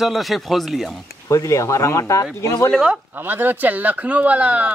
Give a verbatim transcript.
চলো সেই ফজলি আম ফজলি আম আর আমারটা কি কিনে বলে গো আমাদের হচ্ছে লখনৌ वाला